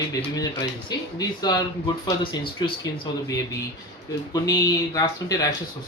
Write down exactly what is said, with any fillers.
Baby మీద try చేసి. These are good for the sensitive skins of the baby. కొన్ని రాస్తుంటే rashes వస్తాయి.